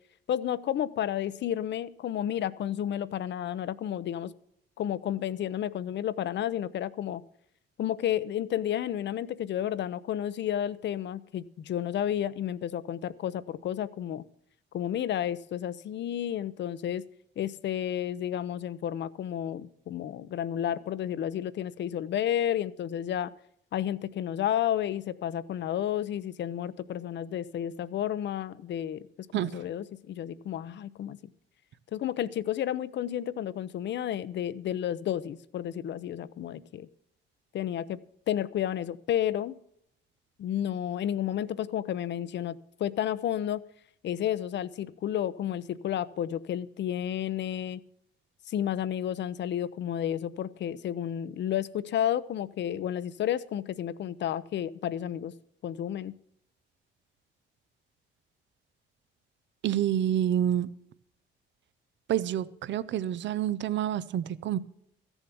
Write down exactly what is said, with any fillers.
pues no como para decirme como, mira, consúmelo para nada, no era como, digamos, como convenciéndome de consumirlo para nada, sino que era como, como que entendía genuinamente que yo de verdad no conocía del tema, que yo no sabía, y me empezó a contar cosa por cosa como, como mira, esto es así, entonces este es, digamos, en forma como, como granular, por decirlo así, lo tienes que disolver, y entonces ya hay gente que no sabe y se pasa con la dosis y se han muerto personas de esta y de esta forma, de, pues, con sobredosis, y yo así como, ay, ¿cómo así? Entonces como que el chico sí era muy consciente cuando consumía de, de, de las dosis, por decirlo así, o sea, como de que tenía que tener cuidado en eso, pero no, en ningún momento pues como que me mencionó, fue tan a fondo, es eso, o sea, el círculo, como el círculo de apoyo que él tiene. Sí, más amigos han salido como de eso, porque según lo he escuchado, como que, o en las historias, como que sí me contaba que varios amigos consumen. Y pues yo creo que eso es un tema bastante complejo